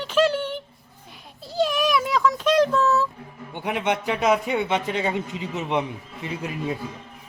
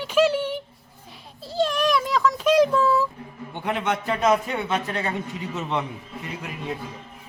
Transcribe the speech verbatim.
খেলি। ইয়ে আমি এখন খেলবো। ওখানে বাচ্চাটা আছে, ওই বাচ্চাটাকে এখন চুরি করবো আমি, চুরি করে নিয়ে আসি।